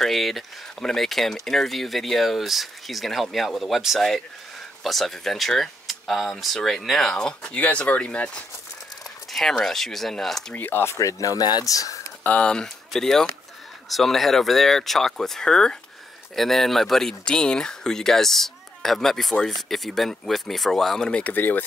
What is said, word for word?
trade. I'm gonna make him interview videos. He's gonna help me out with a website, Bus Life Adventure. Um, so right now, you guys have already met Tamara. She was in uh, three Off-Grid Nomads um, video. So I'm gonna head over there, chalk with her, and then my buddy Dean, who you guys have met before if you've been with me for a while. I'm gonna make a video with